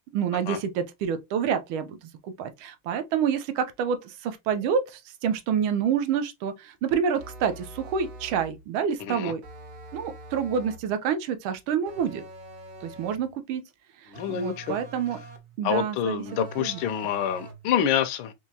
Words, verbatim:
Ну, на Ага. десять лет вперед, то вряд ли я буду закупать. Поэтому, если как-то вот совпадет с тем, что мне нужно, что, например, вот, кстати, сухой чай, да, Мгм. листовой, ну, срок годности заканчивается, а что ему будет? То есть можно купить. Ну да, Вот, ничего. поэтому, А вот, да, э, зависит от допустим, продукта. а, ну, мясо.